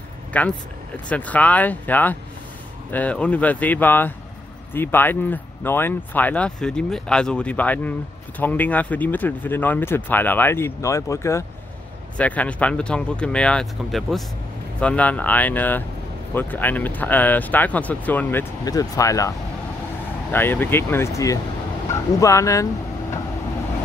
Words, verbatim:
ganz zentral, ja, äh, unübersehbar, die beiden neuen Pfeiler für die, also die beiden Betondinger für die Mittel, für den neuen Mittelpfeiler, weil die neue Brücke ist ja keine Spannbetonbrücke mehr, jetzt kommt der Bus, sondern eine Brücke, eine Metall, äh, Stahlkonstruktion mit Mittelpfeiler. Ja, hier begegnen sich die U-Bahnen.